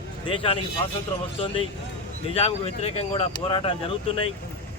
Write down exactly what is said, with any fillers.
దేశానికి స్వాతంత్రం వస్తుంది, నిజాంకు వ్యతిరేకంగా కూడా పోరాటాలు జరుగుతున్నాయి.